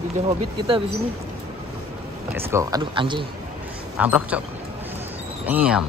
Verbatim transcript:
Di The Hobbit kita habis ini. Let's go. Aduh anjing. Tabrak, Cok. Damn.